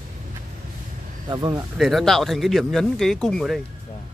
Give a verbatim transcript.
Dạ vâng ạ, để nó tạo thành cái điểm nhấn cái cung ở đây.